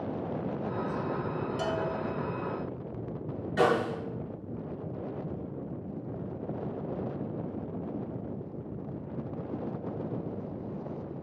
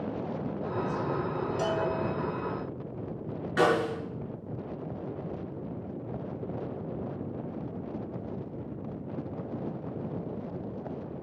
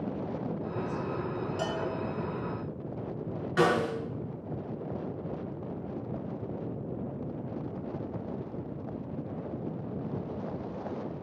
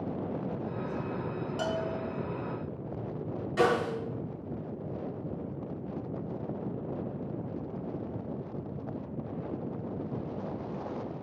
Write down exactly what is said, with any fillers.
(no speech)